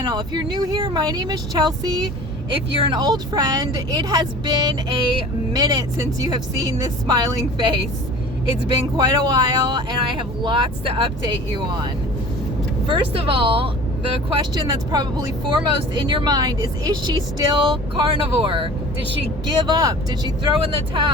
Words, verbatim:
If you're new here, my name is Chelsea. If you're an old friend, it has been a minute since you have seen this smiling face. It's been quite a while and I have lots to update you on. First of all, the question that's probably foremost in your mind is, is she still carnivore? Did she give up? Did she throw in the towel?